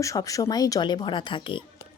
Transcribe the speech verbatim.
সবসময়ই জলে ভরা থাকে।